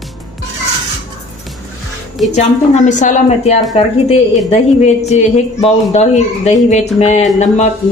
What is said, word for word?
ये चांपन का मिसाला मैं तैयार करके थे। ये दही विच एक बाउल दही दही विच मैं नमक